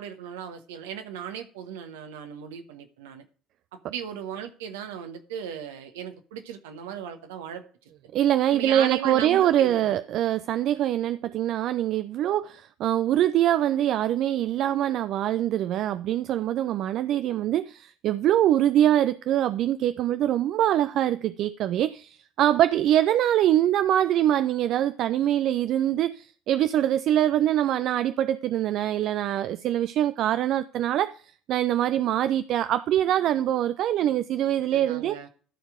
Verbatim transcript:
இருக்கணும்லாம் அவசியம் இல்ல. எனக்கு நானே போதும்னு நான் நானு முடிவு பண்ணிப்பேன் நானு. அப்படி ஒரு வாழ்க்கை தான் நான் வந்துட்டு எனக்கு பிடிச்சிருக்கு. அந்த மாரி வாழ்க்கை தான் வாழ பிடிச்சிருக்கு. இல்லங்க. நம்ம இதுல எனக்கு யாரையுமே ஒரே ஒரு நம்புறது இல்ல. அ சந்தேகம் என்னன்னு பார்த்தீங்கன்னா, நீங்க இவ்ளோ அ உறுதியா வந்து யாருமே இல்லாம நான் வாழ்ந்துருவேன் அப்படின்னு சொல்லும்போது, உங்க மனதைரியம் வந்து எவ்ளோ உறுதியா இருக்கு அப்படின்னு கேட்கும்பொழுது ரொம்ப அழகா இருக்கு கேட்கவே. அ பட் எதனால இந்த மாதிரி மாறுனீங்க? ஏதாவது தனிமையில இருந்து எப்படி சொல்றது? சிலர் வந்து நம்ம நான் அடிபட்டு திருந்துனேன், இல்ல நான் சில விஷயம் காரணத்தினால நான் இந்த மாரி மாறிட்டேன். அப்படி ஏதாவது அனுபவம் இருக்கா? இல்ல நீங்க சிறு வயதிலே இருந்தே இதுதாங்க.